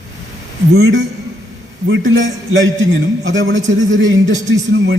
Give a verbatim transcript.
വീട് വീട്ടിലെ ലൈറ്റിങ്ങിനും അതേപോലെ ചെറിയ ചെറിയ ഇൻഡസ്ട്രീസിനും വേണ്ടി